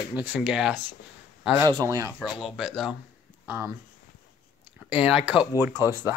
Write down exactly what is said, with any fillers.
mixing gas. Uh, that was only out for a little bit though. Um, and I cut wood close to the